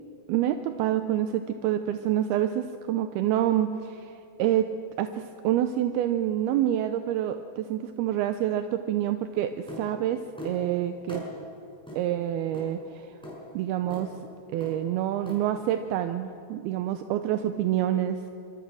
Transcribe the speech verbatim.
me he topado con ese tipo de personas. A veces como que no, eh, hasta uno siente, no miedo, pero te sientes como reacio a dar tu opinión porque sabes eh, que, eh, digamos, eh, no, no aceptan, digamos, otras opiniones